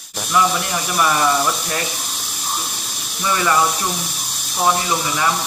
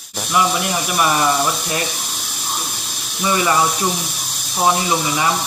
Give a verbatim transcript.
แล้ววันนี้เราจะมาวัดเทคเมื่อเวลาเราจุ่มท่อนี้ลงในน้ำ